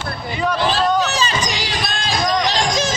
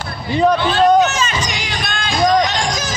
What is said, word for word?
Iya, iya.